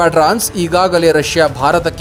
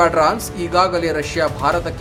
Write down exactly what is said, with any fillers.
ಡ್ರಾನ್ಸ್ ಈಗಾಗಲೇ ರಷ್ಯಾ ಭಾರತಕ್ಕೆ